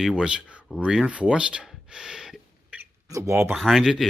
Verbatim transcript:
was reinforced. The wall behind it